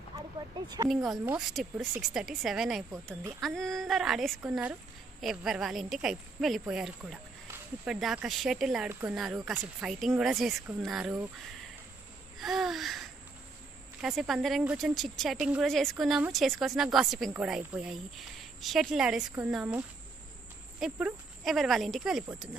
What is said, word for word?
Morning almost ఇప్పుడు six thirty seven అయిపోతుంది. అందరు ఆడేసుకున్నారు, ఎవరు వాళ్ళ ఇంటికి అయి వెళ్ళిపోయారు కూడా. ఇప్పటిదాకా షటిల్ ఆడుకున్నారు, కాసేపు ఫైటింగ్ కూడా చేసుకున్నారు, కాసేపు అందరం కూర్చొని చిట్ చాటింగ్ కూడా చేసుకున్నాము, చేసుకోవాల్సిన గాసిపింగ్ కూడా అయిపోయాయి. షటిల్ ఆడేసుకున్నాము, ఇప్పుడు ఎవరు వాళ్ళ ఇంటికి వెళ్ళిపోతున్నారు.